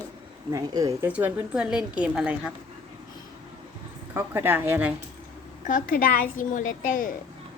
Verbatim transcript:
ไหนเอ่ยจะชวนเพื่อนๆเล่นเกมอะไรครับคอกคดายอะไรคอกคดายซิมูเลเตอร์